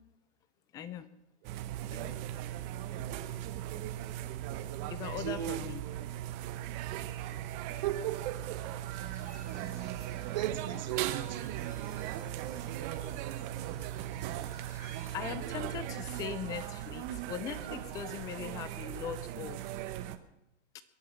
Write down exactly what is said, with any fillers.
I know. You can order from me. Netflix or YouTube? I am tempted to say Netflix, but Netflix doesn't really have a lot of